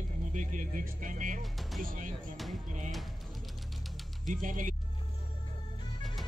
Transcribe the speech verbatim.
महोदय की अध्यक्षता में इस लाइन प्रांगण पर आज दीपावली